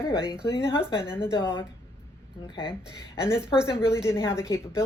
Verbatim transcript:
everybody, including the husband and the dog. Okay. And this person really didn't have the capability